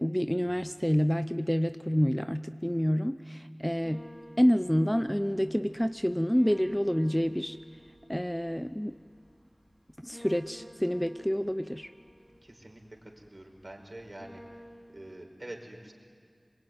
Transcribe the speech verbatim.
bir üniversiteyle, belki bir devlet kurumuyla artık bilmiyorum, eee, en azından önündeki birkaç yılının belirli olabileceği bir, eee, süreç seni bekliyor olabilir. Kesinlikle katılıyorum. Bence yani, eee, evet,